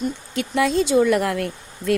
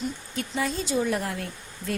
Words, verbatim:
कितना ही जोर लगावें वे